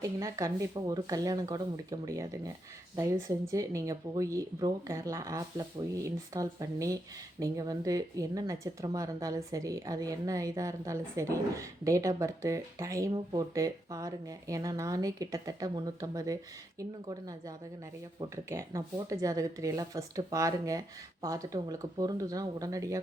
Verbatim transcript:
பார்த்தீங்கன்னா கண்டிப்பாக ஒரு கல்யாணம் கூட முடிக்க முடியாதுங்க. தயவு செஞ்சு நீங்கள் போய் ப்ரோ கேரளா ஆப்பில் போய் இன்ஸ்டால் பண்ணி நீங்கள் வந்து என்ன நட்சத்திரமாக இருந்தாலும் சரி, அது என்ன இதாக இருந்தாலும் சரி, டேட் ஆஃப் பர்த்து டைமு போட்டு பாருங்கள். ஏன்னா நானே கிட்டத்தட்ட முந்நூற்றம்பது இன்னும் கூட நான் ஜாதகம் நிறையா போட்டிருக்கேன். நான் போட்ட ஜாதகத்திலையெல்லாம் ஃபஸ்ட்டு பாருங்கள். பார்த்துட்டு உங்களுக்கு பொருந்துதுன்னா உடனடியாக